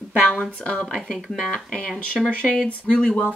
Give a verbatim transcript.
balance of, I think, matte and shimmer shades really well